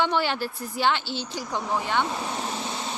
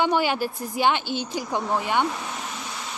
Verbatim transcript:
To moja decyzja i tylko moja.